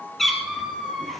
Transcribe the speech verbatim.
(no speech)